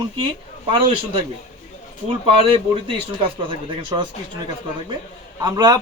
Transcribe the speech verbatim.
এমনকি পাড়েও স্টোন থাকবে, ফুল পাড়ে বডিতে স্টোন কাজ করা থাকবে। দেখেন সরাসরি স্টোনের কাজ করা থাকবে। আমরা